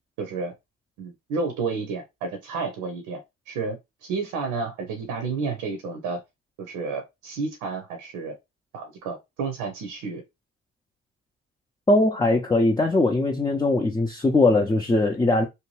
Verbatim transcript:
就是嗯肉多一点还是菜多一点？是披萨呢还是意大利面这一种的，就是西餐还是啊一个中餐继续？都还可以，但是我因为今天中午已经吃过了，就是意大